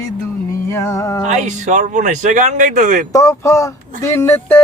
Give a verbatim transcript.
দুনিয়া আই সর্বনাশ গান গাইতেছেন তোফা দিনতে